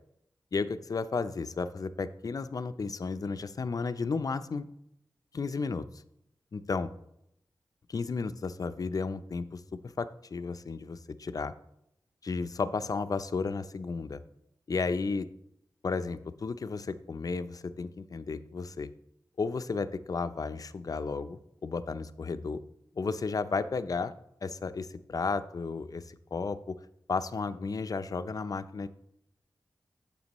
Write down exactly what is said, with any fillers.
E aí o que que você vai fazer? Você vai fazer pequenas manutenções durante a semana de no máximo quinze minutos. Então, quinze minutos da sua vida é um tempo super factível, assim, de você tirar, de só passar uma vassoura na segunda. E aí, por exemplo, tudo que você comer, você tem que entender que você ou você vai ter que lavar, enxugar logo, ou botar no escorredor, ou você já vai pegar essa, esse prato, esse copo, passa uma aguinha e já joga na máquina